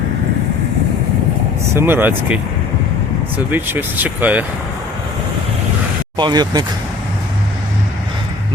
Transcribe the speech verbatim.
Семирадський. Сидить, щось чекає. Пам'ятник